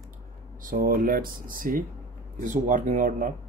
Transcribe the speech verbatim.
So let's see, is it working or not.